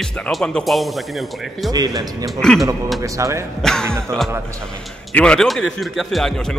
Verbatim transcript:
¿no? Cuando jugábamos aquí en el colegio. Sí, le enseñé un poquito lo poco que sabe y vino todas las gracias a mí. Y bueno, tengo que decir que hace años en